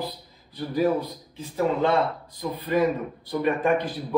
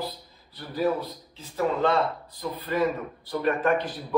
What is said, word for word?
judeus que estão lá sofrendo sobre ataques de bombas.